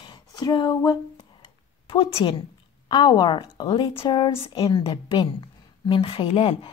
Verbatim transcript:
throw putting our letters in the bin من خلال